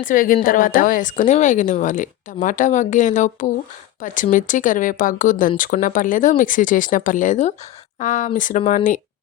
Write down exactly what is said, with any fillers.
వేగిన తర్వాత వేసుకుని వేగనివ్వాలి. టమాటా మగ్గేలోపు పచ్చిమిర్చి, కరివేపాకు దంచుకున్న పర్లేదు, మిక్సీ చేసిన పర్లేదు. ఆ మిశ్రమాన్ని